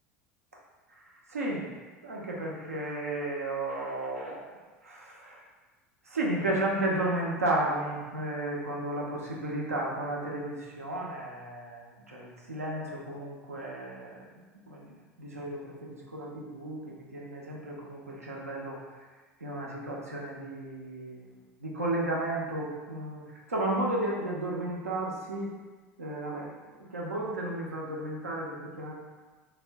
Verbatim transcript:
Sì, anche perché ho... Sì, mi piace anche addormentarmi eh, quando ho la possibilità con la televisione, cioè il silenzio comunque, come dire, di solito preferisco la T V che mi tiene sempre comunque il cervello in una situazione di, di collegamento, mm, insomma un modo di, di addormentarsi eh, vabbè, che a volte non mi fa addormentare perché chiaramente